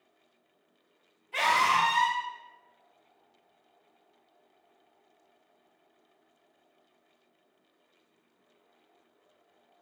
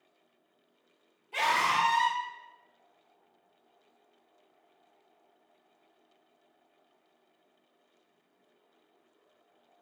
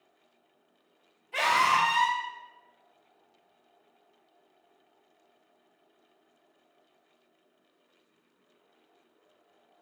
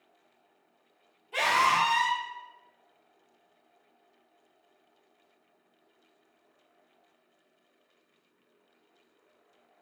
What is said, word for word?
(no speech)